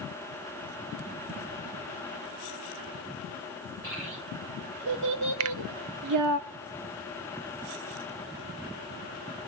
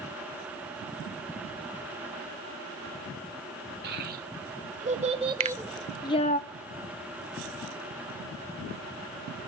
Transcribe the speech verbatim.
Yeah.